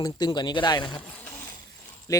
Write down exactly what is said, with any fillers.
ตึงๆกว่านี้ก็ได้นะครับเล